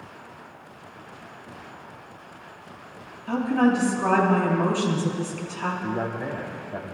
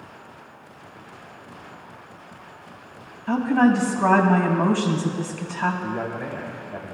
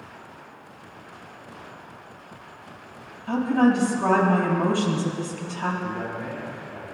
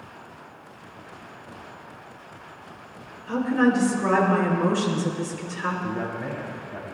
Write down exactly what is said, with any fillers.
How can I describe my emotions at this catastrophe?